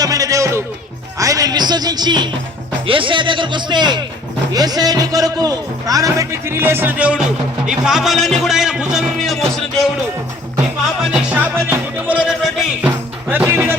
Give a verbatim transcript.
ఉన్నతమైన దేవుడు. ఆయనను విశ్వసించి యేసయ్య దగ్గరకు వస్తే యేసయ్య నీ కొరకు ప్రాణం పెట్టి తిరిగి లేసిన దేవుడు. నీ పాపాలన్నీ కూడా ఆయన భుజం మీద మోసిన దేవుడు. నీ పాపాన్ని శాపాన్ని కుటుంబంలో ఉన్నటువంటి ప్రతి